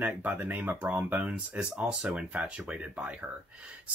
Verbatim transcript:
by the name of Brom Bones is also infatuated by her.